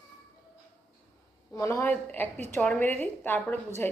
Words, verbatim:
মনে হয় একটি চড় মেরে দিই, তারপরে বুঝাই।